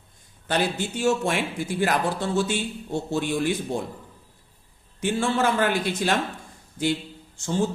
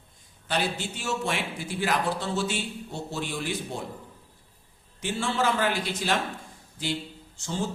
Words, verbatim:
তাহলে দ্বিতীয় পয়েন্ট পৃথিবীর আবর্তন গতি ও কোরিওলিস বল। তিন নম্বর আমরা লিখেছিলাম যে সমুদ্র